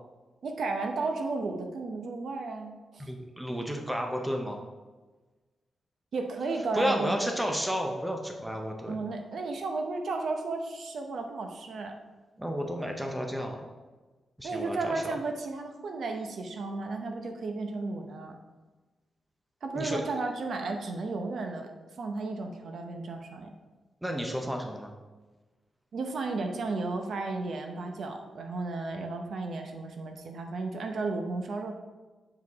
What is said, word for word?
你改完刀之后卤的更能入味儿啊。卤卤就是高压锅炖吗？也可以高压锅。不要，我要吃照烧，我不要吃高压锅炖。哦，那那你上回不是照烧说吃过了不好吃？那我都买照烧酱。那你就照烧酱和其他的混在一起烧吗？那它不就可以变成卤的了？它不是说照烧汁买来只能永远的放它一种调料变照烧呀？那你说放什么呢？你就放一点酱油，放一点八角，然后呢，然后放一点什么什么其他，反正你就按照卤红烧肉